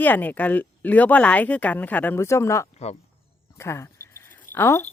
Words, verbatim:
เที่ยเนี่ยก็เหลือบ่หลายคือกันค่ะท่านผู้ชมเนาะครับค่ะเอา